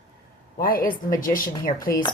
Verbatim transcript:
Why is the Magician here, please?